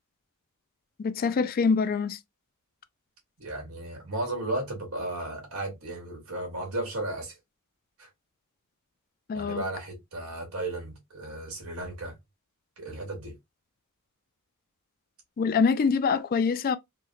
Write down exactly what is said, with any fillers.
بتسافر فين برا مصر؟ يعني معظم الوقت ببقى قاعد يعني ف- بقضيها في شرق آسيا. يعني اه. بقى ناحية آه، تايلاند، آه، سريلانكا، الحتت دي. والأماكن دي بقى كويسة؟